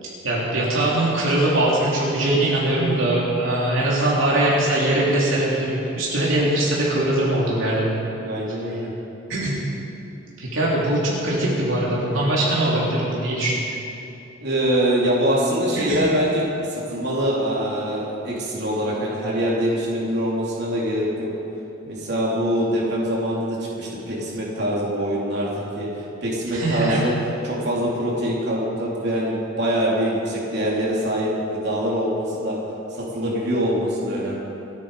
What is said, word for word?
Ya, yatağımın kırılıp altının çökeceğine inanıyorum da e, en azından araya mesela yere bile serebilirim. Üstüne devrilirse de kıvırırım olduğum yerde. Bence de. Peki abi bu çok kritikti bu arada. Bundan başka ne olabilir? Bunu iyi düşün. Ee, Ya bu aslında şeyler bence kısıtılmalı, eee, ekstra olarak hani her yerde erişilebilir olmasına da gerek yok. Mesela bu deprem zamanında da çıkmıştı peksimet tarzı bu oyunlardaki peksimet tarzı çok fazla protein, karbonhidrat ve hani bayağı bir yüksek değerlere sahip gıdalar olması da satılabiliyor olması da önemli.